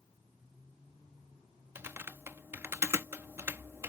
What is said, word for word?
(no speech)